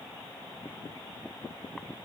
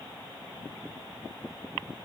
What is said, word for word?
(no speech)